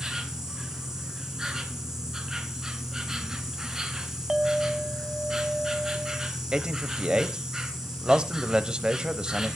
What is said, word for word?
eighteen fifty-eight, lost in the legislature, the Senate